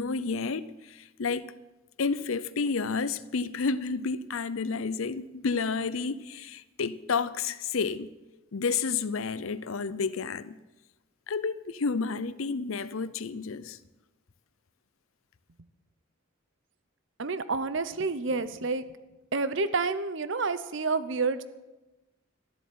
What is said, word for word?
know yet. Like in fifty years, people will be analyzing blurry TikToks saying, "This is where it all began." I mean, humanity never changes. I mean, honestly, yes. Like every time, you know, I see a weird